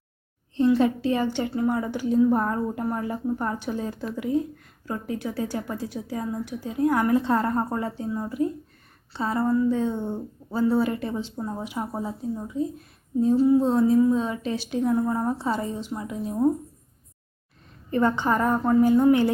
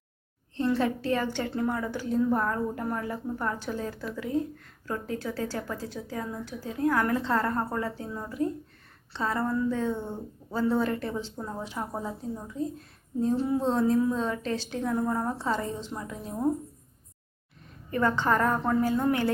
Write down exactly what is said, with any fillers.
ಹಿಂಗೆ ಗಟ್ಟಿಯಾಗಿ ಚಟ್ನಿ ಮಾಡೋದ್ರಲ್ಲಿಂದ ಭಾಳ ಊಟ ಮಾಡ್ಲಕ್ಕೂ ಭಾಳ ಚಲೋ ಇರ್ತದೆ ರೀ. ರೊಟ್ಟಿ ಜೊತೆ, ಚಪಾತಿ ಜೊತೆ, ಅನ್ನದ ಜೊತೆ ರೀ. ಆಮೇಲೆ ಖಾರ ಹಾಕ್ಕೊಳತ್ತೀನಿ ನೋಡಿರಿ. ಖಾರ ಒಂದು ಒಂದೂವರೆ ಟೇಬಲ್ ಸ್ಪೂನ್ ಆಗೋಷ್ಟು ಹಾಕ್ಕೊಳತ್ತೀನಿ ನೋಡಿರಿ. ನಿಮ್ಮ ನಿಮ್ಮ ಟೇಸ್ಟಿಗೆ ಅನುಗುಣವಾಗಿ ಖಾರ ಯೂಸ್ ಮಾಡಿರಿ ನೀವು. ಇವಾಗ ಖಾರ ಹಾಕೊಂಡ್ಮೇಲೂ ಮೇಲೆ